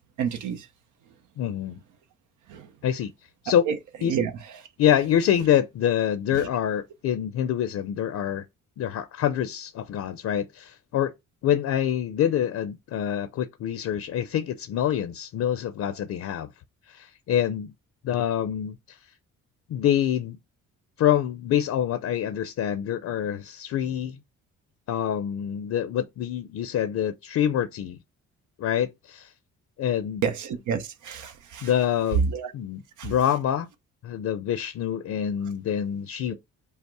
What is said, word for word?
entities. Hmm, I see. Uh, So, it- y- yeah. yeah, you're saying that the there are in Hinduism there are there are hundreds of gods, right? Or when I did a, a, a quick research, I think it's millions, millions of gods that they have, and um, they from based on what I understand, there are three um the what we you said the Trimurti, right? And Yes. Yes. the Brahma, the Vishnu, and then Shiva.